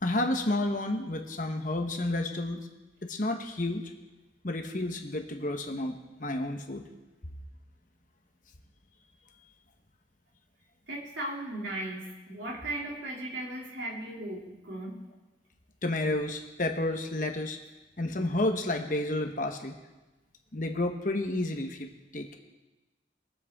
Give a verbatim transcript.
I have a small one with some herbs and vegetables. It's not huge, but it feels good to grow some of my own food. That sounds nice. What kind of vegetables have you grown? Tomatoes, peppers, lettuce, and some herbs like basil and parsley. They grow pretty easily if you take